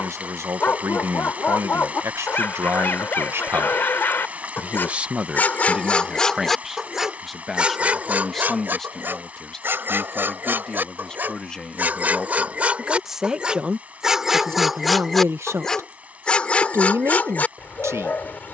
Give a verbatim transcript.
was the result of breathing in a quantity of extra dry licorice powder. But he was smothered and did not have cramps. He was a bachelor with only some distant relatives, and he thought a good deal of his protege and her welfare. For God's sake, John, said his mother, now really shocked. What do you mean? See,